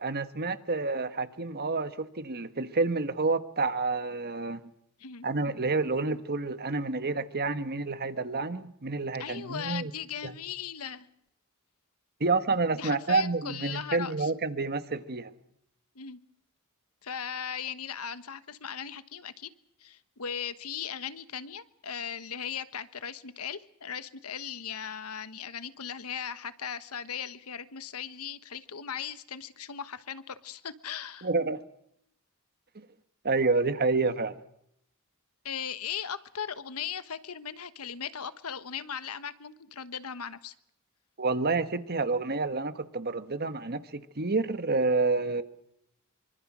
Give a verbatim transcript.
انا سمعت آه، حكيم، اه شفت ال- في الفيلم اللي هو بتاع آه، اهم. انا اللي هي الاغنيه اللي بتقول انا من غيرك يعني مين اللي هيدلعني مين اللي أيوه، هيهنيني. دي جميلة، دي اصلا انا دي سمعتها حرفيًا من من كلّها الفيلم اللي هو رقص. كان بيمثل فيها. اهم. فيعني لأ، أنصحك تسمع أغاني حكيم أكيد. وفي أغاني تانية آآ اللي هي بتاعة رايس متقال. رايس متقال يعني أغانيه كلّها اللي هي حتى الصعيدية اللي فيها رتم الصعيدي دي تخلّيك تقوم عايز تمسك شومة حرفيًا وترقص. ايوه دي حقيقه فعلا. آآ إيه أكتر أغنية فاكر منها كلمات أو أكتر أغنية معلّقة معاك ممكن ترددها مع نفسك؟ والله يا ستي، هي الاغنيه اللي انا كنت برددها مع نفسي كتير، آه،